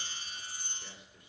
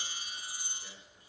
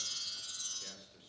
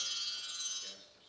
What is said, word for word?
best